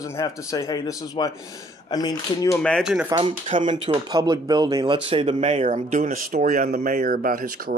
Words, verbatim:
doesn't have to say, hey, this is why. I mean, can you imagine if I'm coming to a public building, let's say the mayor, I'm doing a story on the mayor about his corruption.